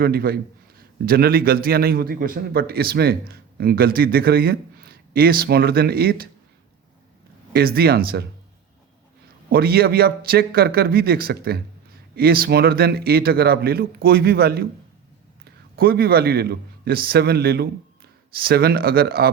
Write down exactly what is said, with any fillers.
Twenty five. Generally गलतियाँ नहीं होती क्वेश्चन, बट इसमें गलती दिख रही है। A smaller than eight is the answer. और ये अभी आप चेक कर कर भी देख सकते हैं। ए स्मॉलर देन एट अगर आप ले लो, कोई भी वैल्यू कोई भी वैल्यू ले लो, जैसे सेवन ले लो, सेवन अगर आप